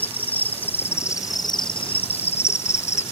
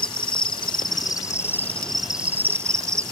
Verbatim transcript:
(no speech)